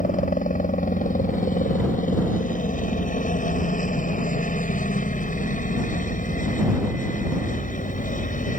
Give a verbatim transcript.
(no speech)